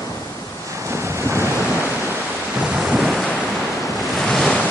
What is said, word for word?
(no speech)